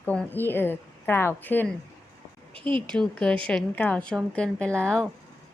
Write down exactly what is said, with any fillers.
กงอี้เอ๋อกล่าวขึ้นที่จูเก๋อเฉินกล่าวชมเกินไปแล้ว